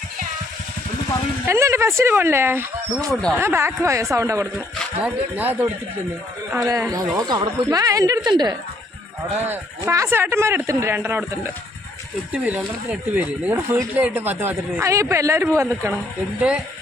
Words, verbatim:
എന്തുണ്ട് ഫെസ്റ്റിന് പോണില്ലേ? ബാക്ക് പോയോ സൗണ്ടാ കൊടുക്കുന്നത്? അതെ എൻ്റെ അടുത്തുണ്ട്, പാസ് ഏട്ടന്മാരുടെ അടുത്തുണ്ട്, രണ്ടെണ്ണം അടുത്തുണ്ട്. എട്ട് പേര് രണ്ടെണ്ണത്തിന് എട്ട് പേര് നിങ്ങളുടെ വീട്ടിലായിട്ട് പത്ത് പന്ത്രണ്ട്. അയ്യോ ഇപ്പൊ എല്ലാവരും പോകാൻ നിൽക്കണം.